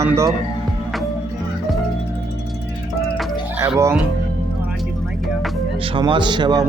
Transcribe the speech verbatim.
বান্ধব এবং সমাজ সেবা